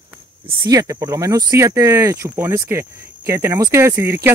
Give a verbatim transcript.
siete, por lo menos siete chupones que, que tenemos que decidir qué